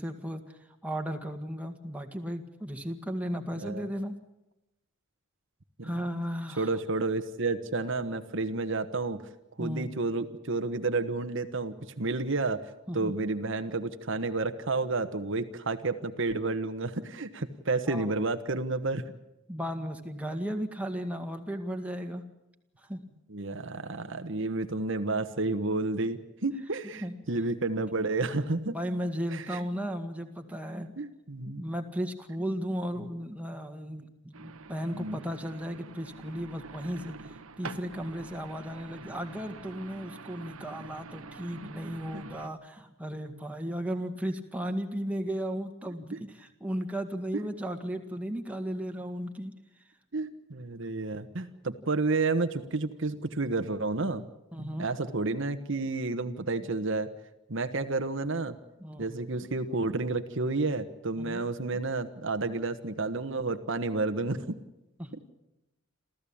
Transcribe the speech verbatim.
सिर्फ ऑर्डर कर दूंगा, बाकी भाई रिसीव कर लेना, पैसे दे देना। हाँ छोड़ो छोड़ो, इससे अच्छा ना मैं फ्रिज में जाता हूँ, खुद ही हम्म चोरों चोरों की तरह ढूंढ लेता हूँ, कुछ मिल गया तो हम्म, मेरी बहन का कुछ खाने को रखा होगा तो वही खा के अपना पेट भर लूंगा। पैसे नहीं हाँ बर्बाद करूंगा पर। बाद में उसकी गालियां भी खा लेना और पेट भर जाएगा। यार ये भी तुमने बात सही बोल दी। ये भी करना पड़ेगा। भाई मैं झेलता हूँ ना, मुझे पता है। मैं फ्रिज खोल दूं और अ, बहन को पता चल जाए कि फ्रिज खोली है, बस वहीं से तीसरे कमरे से आवाज आने लगी, अगर तुमने उसको निकाला तो ठीक नहीं होगा। अरे भाई अगर मैं फ्रिज पानी पीने गया हूँ तब भी, उनका तो नहीं, मैं चॉकलेट तो नहीं निकाले ले रहा हूँ उनकी। अरे यार तब पर वे है, मैं चुपके चुपके से कुछ भी कर रहा हूँ ना, हम्म ऐसा थोड़ी ना है कि एकदम पता ही चल जाए। मैं क्या करूंगा ना, हम्म जैसे कि उसकी कोल्ड ड्रिंक रखी हुई है तो मैं हम्म। उसमें ना आधा गिलास निकालूंगा और पानी भर दूंगा।